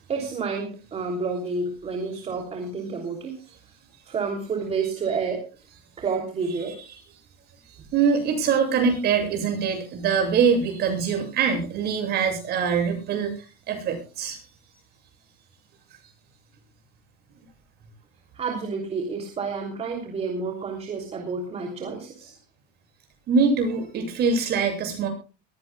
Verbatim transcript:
It's mind uh, blogging when you stop and think about it. From food waste to a cloth we wear. Mm, it's all connected, isn't it? The way we consume and live has uh, ripple effects. Absolutely, it's why I'm trying to be a more conscious about my choices. Me too, it feels like a small